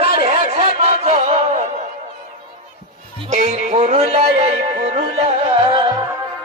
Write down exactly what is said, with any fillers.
এই পুরুলা এই পুরুলা